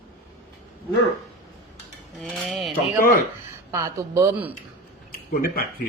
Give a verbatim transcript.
นี่นี่ก็ปลาตัวเบิ้มตัวนี้แปดขีด